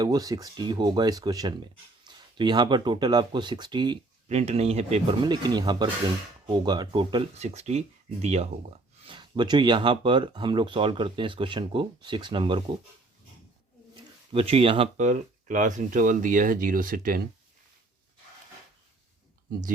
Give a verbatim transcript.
वो सिक्सटी होगा इस क्वेश्चन में। तो यहाँ पर टोटल आपको सिक्सटी प्रिंट नहीं है पेपर में, लेकिन यहाँ पर प्रिंट होगा, टोटल सिक्सटी दिया होगा। बच्चों यहाँ पर हम लोग सॉल्व करते हैं इस क्वेश्चन को, सिक्स नंबर को। बच्चों यहाँ पर क्लास इंटरवल दिया है जीरो से टेन,